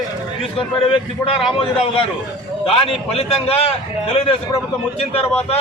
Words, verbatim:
తీసుకొని పోయే వ్యక్తి కూడా రామోజీరావు గారు. దాని ఫలితంగా తెలుగుదేశం ప్రభుత్వం వచ్చిన తర్వాత